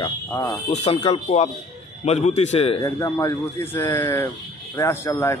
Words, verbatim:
हाँ, उस संकल्प को आप मजबूती से एकदम मजबूती से प्रयास चल रहा है।